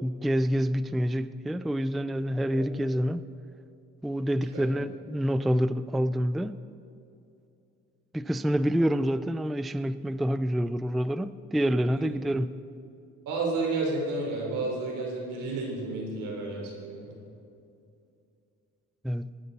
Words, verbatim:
Gez gez bitmeyecek bir yer. O yüzden yani her yeri gezemem. Bu dediklerine not alır, aldım ben. Bir kısmını biliyorum zaten ama eşimle gitmek daha güzel olur oralara. Diğerlerine de giderim. Bazıları gerçekten öyle ya. Bazıları gerçekten biriyle gidilmelidir yerler gerçekten. Evet.